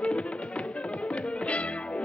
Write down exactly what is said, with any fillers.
(no speech)